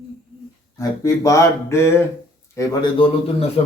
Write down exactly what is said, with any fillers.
Happy birthday. এবারে দৌলতুন নেসা